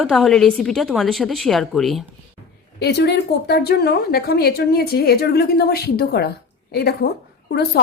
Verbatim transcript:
তাহলে রেসিপিটা তোমাদের সাথে শেয়ার করি। এঁচড়ের কোপ্তার জন্য দেখো আমি এঁচড় নিয়েছি, এঁচড়গুলো কিন্তু আমার সিদ্ধ করা, এই দেখো পুরো